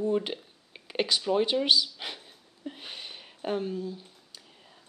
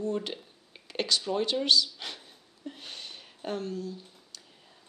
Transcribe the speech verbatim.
wood exploiters. um,